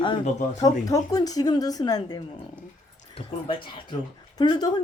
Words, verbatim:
아, 봐봐, 덕, 덕군 지금도 순한데 뭐. 덕군은 말 잘 들어. 블루도